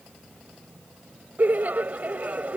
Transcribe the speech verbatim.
(no speech)